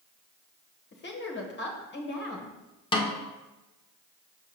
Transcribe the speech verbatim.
The finger looked up and down.